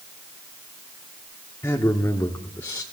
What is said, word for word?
I had to remember